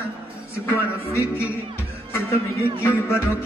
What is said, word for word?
Sikuwa rafiki, sitamiliki bado